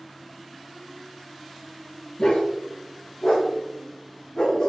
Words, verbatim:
(no speech)